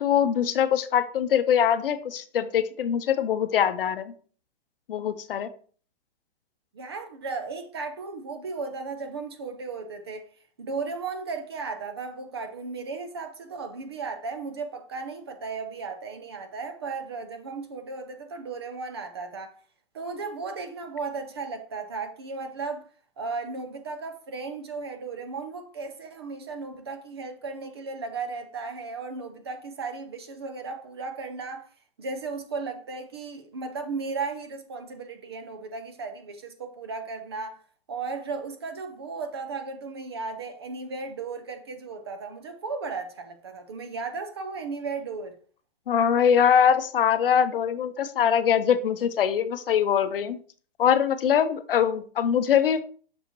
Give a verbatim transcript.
तो दूसरा कुछ कार्टून तेरे को याद है कुछ जब देखी थी? मुझे तो बहुत याद आ रहा है, बहुत सारे। यार एक कार्टून वो भी होता था जब हम छोटे होते थे, डोरेमोन करके आता था वो कार्टून। मेरे हिसाब से तो अभी भी आता है, मुझे पक्का नहीं पता है अभी आता है नहीं आता है, पर जब हम छोटे होते थे तो डोरेमोन आता था। तो मुझे वो देखना बहुत अच्छा लगता था कि मतलब अ, नोबिता का फ्रेंड जो है डोरेमोन, वो कैसे हमेशा नोबिता की हेल्प करने के लिए लगा रहता है और नोबिता की सारी विशेस वगैरह पूरा करना, जैसे उसको लगता है कि मतलब मेरा ही रिस्पॉन्सिबिलिटी है नोबिता की सारी विशेस को पूरा करना। और उसका जो वो होता था, अगर तुम्हें याद है, एनीवेयर डोर करके जो होता था, मुझे वो बड़ा अच्छा लगता था। तुम्हें याद है उसका वो एनीवेयर डोर? हाँ यार, सारा डोरेमोन का सारा गैजेट मुझे चाहिए, मैं सही बोल रही हूँ। और मतलब अब अब मुझे भी